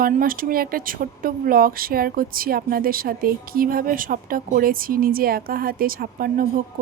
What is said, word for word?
জন্মাষ্টমীর একটা ছোট্ট ব্লগ শেয়ার করছি আপনাদের সাথে, কিভাবে সবটা করেছি নিজে একা হাতে ছাপ্পান্ন ভোগ